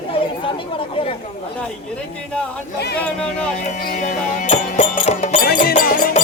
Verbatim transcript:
இறங்கினா